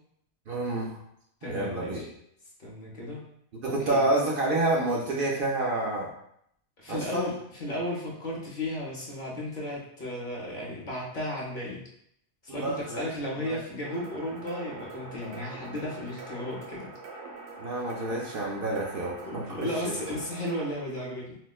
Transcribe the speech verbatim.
امم يلا بينا. ماشي، استنى كده. انت كنت في قصدك عليها لما قلت لي فيها في اصفر. الأول في الأول فكرت فيها، بس بعدين طلعت آه، يعني بعدتها عن بالي. بس أنا كنت لا أسألك ماشي لو هي في معاك. جنوب أوروبا يبقى كنت يعني هحددها في الاختيارات كده. لا ما طلعتش عن بالك يا ما لا، تغشش بس بس يعني. حلوة اللعبة دي، عجبتني.